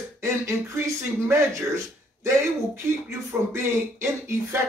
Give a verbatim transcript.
in increasing measures, they will keep you from being ineffective.